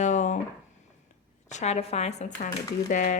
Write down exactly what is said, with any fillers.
I'll try to find some time to do that.